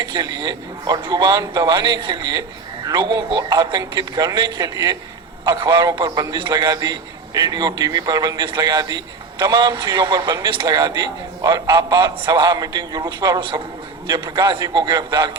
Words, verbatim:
के लिए और जुबान दबाने के लिए, लोगों को आतंकित करने के लिए अखबारों पर बंदिश लगा दी, रेडियो टीवी पर बंदिश लगा दी, तमाम चीजों पर बंदिश लगा दी और आपात सभा मीटिंग जुलूस पर सब जयप्रकाश जी को गिरफ्तार